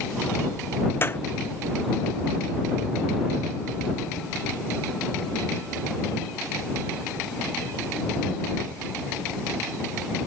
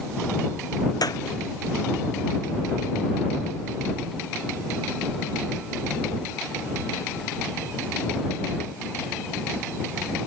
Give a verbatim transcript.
(no speech)